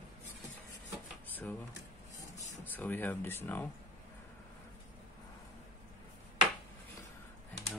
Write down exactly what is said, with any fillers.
So so we have this now. And now